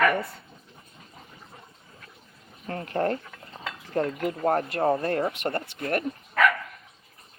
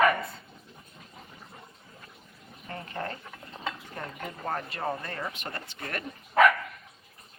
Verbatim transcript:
Yes. Okay. Got a good wide jaw there, so that's good.